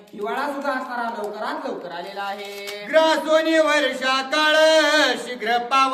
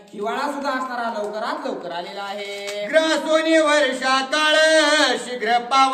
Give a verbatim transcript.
हिवाळा सुद्धा सारा लवकरात लवकर आलेला आहे. ग्रह सोनी वर्षा काळ शीघ्र पाव